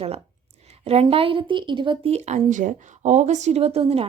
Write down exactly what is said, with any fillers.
രണ്ടായിരത്തി ഇരുപത്തി അഞ്ച് ഓഗസ്റ്റ് ഇരുപത്തൊന്നിനാണ്